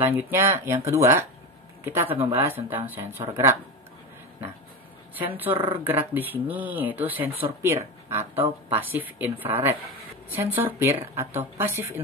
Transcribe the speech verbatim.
Selanjutnya, yang kedua, kita akan membahas tentang sensor gerak. Nah, sensor gerak di sini yaitu sensor peer atau passive infrared. Sensor peer atau passive